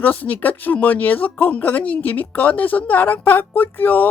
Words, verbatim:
그렇으니까 주머니에서 건강한 인개미 꺼내서 나랑 바꿔줘.